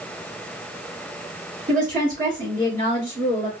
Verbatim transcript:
He was transgressing the acknowledged rule of